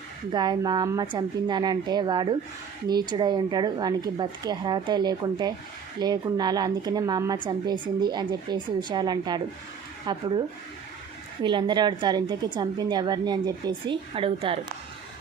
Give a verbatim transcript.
గాయ మా అమ్మ చంపిందనంటే వాడు నీచుడై ఉంటాడు, వానికి బతికే అర్హత లేకుంటే లేకున్నాలో అందుకనే మా అమ్మ చంపేసింది అని చెప్పేసి విశాల్ అంటాడు. అప్పుడు వీళ్ళందరూ అడుగుతారు, ఇంతకీ చంపింది ఎవరిని అని చెప్పేసి అడుగుతారు.